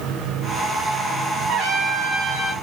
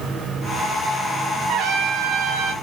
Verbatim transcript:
(no speech)